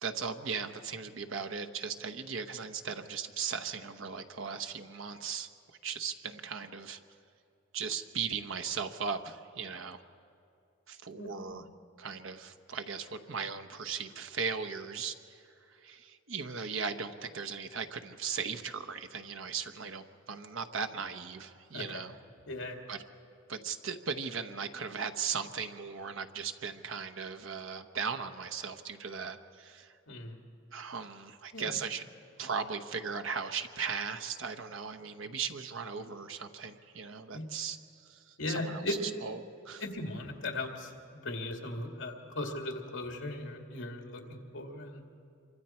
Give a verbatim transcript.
That's all yeah, that seems to be about it, just, uh, yeah, 'cause instead of just obsessing over, like, the last few months, which has been kind of just beating myself up, you know, Mhm. for kind of, I guess, what my own perceived failures, even though, yeah, I don't think there's anyth I couldn't have saved her or anything, you know, I certainly don't I'm not that naive, you Okay. know, Yeah. but but st but even I could have had something more, and I've just been kind of, uh, down on myself due to that. Mm. Um, I Yeah. guess I should probably figure out how she passed, I don't know, I mean, maybe she was run over or something, you know, Y that's yeah, someone I else's fault. if you want, if that helps bring you some, uh, closer to the closure you're you're looking for, and